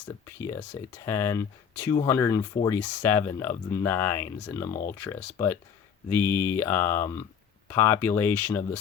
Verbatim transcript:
the P S A ten, two hundred forty-seven of the nines in the Moltres, but the um, population of the